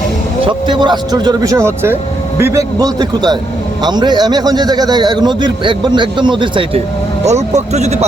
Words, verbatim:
সবচেয়ে বড় আশ্চর্যের বিষয় হচ্ছে বিবেক বলতে কোথায়? আমরা আমি এখন যে জায়গায় নদীর একদম একদম নদীর সাইডে অল্প একটু যদি